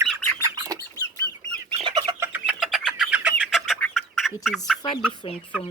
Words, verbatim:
It is far different from